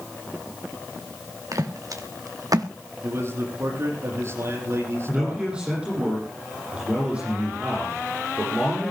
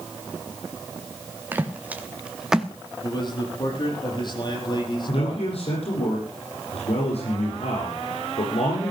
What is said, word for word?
It was the portrait of his landlady's Pinocchio set to work, as well as he knew how, but long